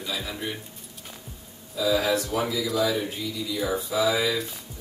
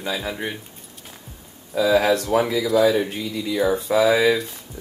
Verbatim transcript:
nine hundred. Uh, has one gigabyte of G D D R five.